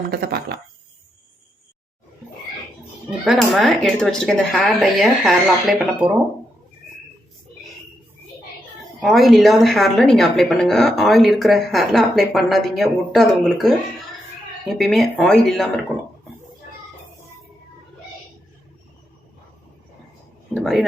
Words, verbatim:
பண்ணுறதை பார்க்கலாம். இப்போ நம்ம எடுத்து வச்சுருக்க இந்த ஹேர் டையை ஹேரில் அப்ளை பண்ண போகிறோம். ஆயில் இல்லாத ஹேரில் நீங்கள் அப்ளை பண்ணுங்கள். ஆயில் இருக்கிற ஹேரில் அப்ளை பண்ணாதீங்க, ஒட்டாது. உங்களுக்கு எப்பயுமே ஆயில் இல்லாமல் இருக்கணும். இந்த மாதிரி